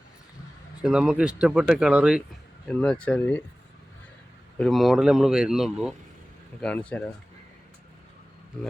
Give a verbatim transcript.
പക്ഷെ നമുക്ക് ഇഷ്ടപ്പെട്ട കളറ് എന്ന് വെച്ചാൽ ഒരു മോഡൽ നമ്മൾ വരുന്നുള്ളൂ, കാണിച്ചു തരാം.